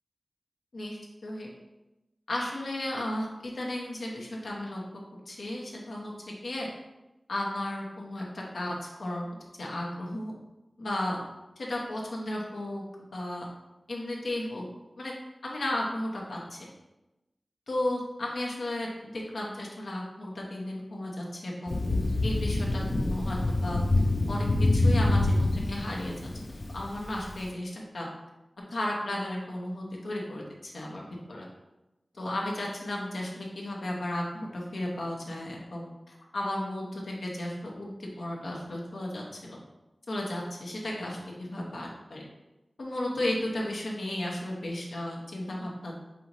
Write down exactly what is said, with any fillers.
নিশ্চয়ই। আসলে আহ ইদানিং যে বিষয়টা আমি লক্ষ্য করছি সেটা হচ্ছে গিয়ে আমার কোনো একটা কাজ করার প্রতি যে আগ্রহ বা সেটা পছন্দের হোক বা এমনিতেই হোক, মানে আমি না আগ্রহটা পাচ্ছি না। তো আমি আসলে দেখলাম যে আসলে আগ্রহটা দিন, দিন কমে যাচ্ছে এবং এই বিষয়টার জন্য হয়তোবা অনেক কিছুই আমার জীবন থেকে হারিয়ে যাচ্ছে। তো আমার না আসলে এই জিনিসটা একটা আ খারাপ লাগার একটা অনুভূতি তৈরি করে দিচ্ছে আমার ভিতরে। তো আমি চাচ্ছিলাম যে আসলে কিভাবে আবার আগ্রহটা ফিরে পাওয়া যায় এবং আমার মধ্য থেকে যে আসলে উদ্দীপনাটা আসলে চলে যাচ্ছিল, চলে যাচ্ছে সেটাকে আসলে কিভাবে বাড়াতে পারি। তো মূলত এই দুই টা বিষয় নিয়েই আসলে বেশ আ চিন্তাভাবনা